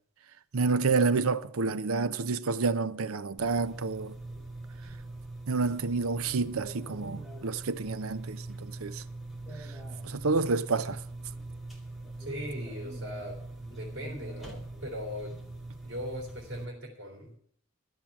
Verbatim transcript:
Ya no tienen la misma popularidad, sus discos ya no han pegado tanto, ya no han tenido un hit así como los que tenían antes, entonces, pues a todos les pasa. Sí, o sea, depende, ¿no? Pero yo especialmente con,